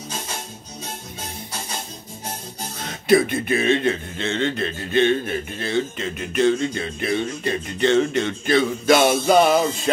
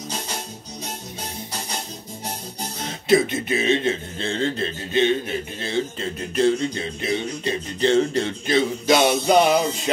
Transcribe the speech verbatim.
The love